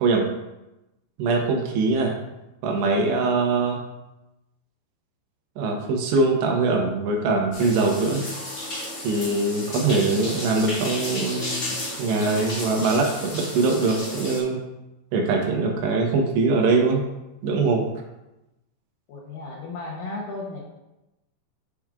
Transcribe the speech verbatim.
không nhầm, máy lọc không khí này và máy uh, uh, phun sương tạo hơi ẩm với cả tinh dầu nữa, thì có thể làm được trong nhà này và bán lắp ở bất cứ đâu được, như để cải thiện được cái không khí ở đây luôn, đỡ ngộp. Ủa thế à, nhưng mà nhá tôi thấy